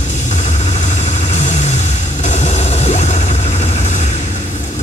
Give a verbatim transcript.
(no speech)